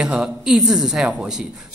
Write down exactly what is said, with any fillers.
和抑制子才有活性。